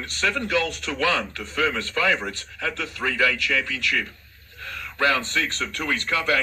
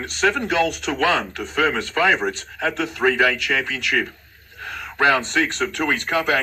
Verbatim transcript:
Seven goals to one to Firma's favourites at the three-day championship. Round six of Tooheys Cup action.